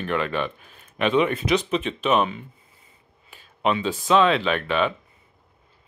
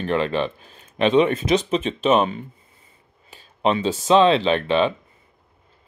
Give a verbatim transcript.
finger like that. And so if you just put your thumb on the side like that,